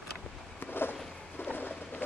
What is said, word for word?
(no speech)